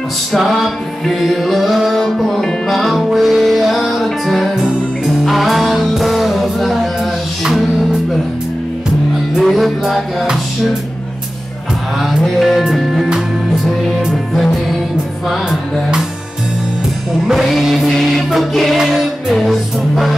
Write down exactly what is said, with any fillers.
I stopped to fill up on my way out of town. I love like I should, but I, I live like I should. I had to lose everything to find out. Well, maybe forgiveness will find